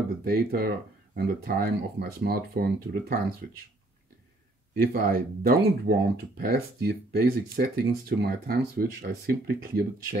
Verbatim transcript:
the data and the time of my smartphone to the time switch. If I don't want to pass these basic settings to my time switch, I simply clear the chain.